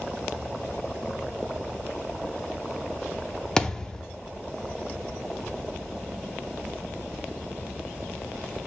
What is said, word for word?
(no speech)